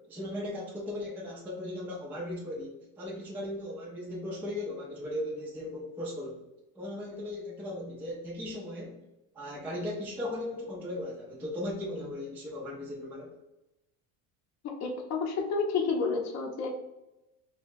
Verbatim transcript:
সেখানে আমরা একটা কাজ করতে পারি, একটা রাস্তার উপরে যদি আমরা ওভারব্রিজ করে দিই তাহলে কিছু গাড়ি কিন্তু ওভারব্রিজ দিয়ে ক্রস করে গেল বা কিছু গাড়ি হয়তো নিচ দিয়ে ক্রস করলো, তখন আমরা দেখতে পাই দেখতে পাবো কি যে একই সময়ে গাড়িটা কিছুটা হলেও একটু কন্ট্রোলে করা যাবে। তো তোমার কি মনে হবে এই বিষয়ে ওভারব্রিজের ব্যাপারে? এটা অবশ্য তুমি ঠিকই বলেছো যে